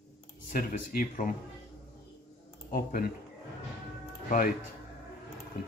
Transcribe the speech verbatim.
service EEPROM open write